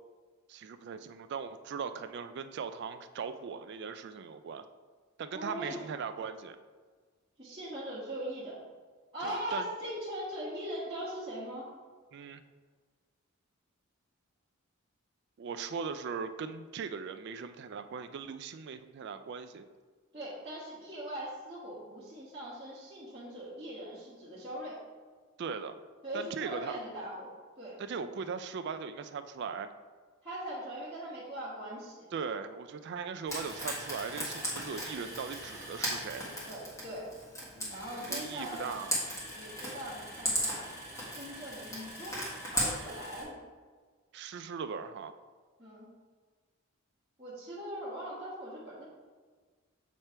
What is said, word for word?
其实不太清楚，但我知道肯定是跟教堂着火的那件事情有关，但跟他没什么太大关系。就幸存者只有一人。啊，那幸存者一人，你知道是谁吗？嗯，我说的是跟这个人没什么太大关系，跟流星没什么太大关系。对，但是意外失火，不幸丧生，幸存者一人是指的肖瑞。对的，但这个他，对，但这个我估计他十有八九应该猜不出来。他猜不出来，因为跟他没多大关系。对，我觉得他应该十有八九猜不出来这个幸存者一人到底指的是谁。对，对，然后意义不大。也知道看一下真正的宇宙而来。湿湿的本儿哈。嗯，我其他有点忘了，但是我这本儿